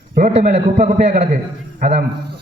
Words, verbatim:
road மேலே குப்பை குப்பையாக கிடக்கு, அதான்